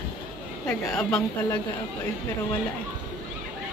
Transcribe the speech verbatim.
Nag-aabang talaga ako eh, pero wala eh.